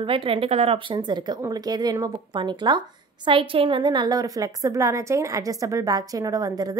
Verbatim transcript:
White ரெண்டு colour options இருக்குது. உங்களுக்கு எது வேணுமோ புக் பண்ணிக்கலாம். சைட் செயின் வந்து நல்ல ஒரு ஃப்ளெக்சிபிளான செயின், அட்ஜஸ்டபிள் பேக் செயினோட வந்துடுது.